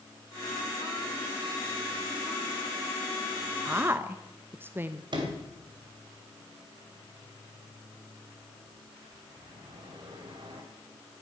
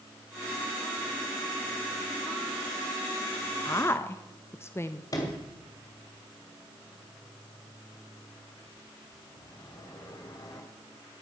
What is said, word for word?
"I!" exclaimed